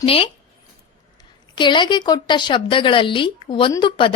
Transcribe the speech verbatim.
ನೇ ಕೆಳಗೆ ಕೊಟ್ಟ ಶಬ್ದಗಳಲ್ಲಿ ಒಂದು ಪದ